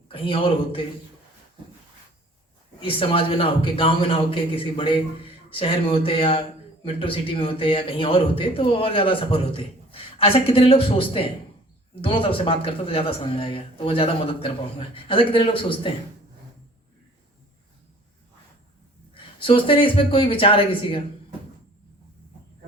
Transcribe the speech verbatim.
कहीं और होते, इस समाज में ना होके, गांव में ना होके किसी बड़े शहर में होते या मेट्रो सिटी में होते या कहीं और होते तो और ज़्यादा सफल होते। ऐसा कितने लोग सोचते हैं? दोनों तरफ से बात करते तो ज़्यादा समझ आएगा, तो वो ज़्यादा मदद कर पाऊँगा। ऐसा कितने लोग सोचते हैं? सोचते नहीं, इस पर कोई विचार है किसी का?